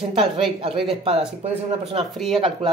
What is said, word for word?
Presenta al rey, al rey de espadas, y puede ser una persona fría, calculadora,